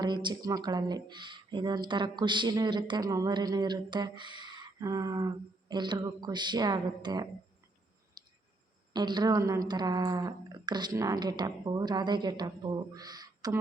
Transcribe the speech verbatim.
ಈ ಚಿಕ್ಕ ಮಕ್ಕಳಲ್ಲಿ ಇದೊಂಥರ ಖುಷಿನೂ ಇರುತ್ತೆ, ಮೆಮೊರಿನೂ ಇರುತ್ತೆ, ಎಲ್ರಿಗೂ ಖುಷಿ ಆಗುತ್ತೆ. ಎಲ್ಲರೂ ಒಂದೊಂದು ಥರ ಕೃಷ್ಣ ಗೆಟಪ್ಪು, ರಾಧೆ ಗೆಟಪ್ಪು ತುಂಬ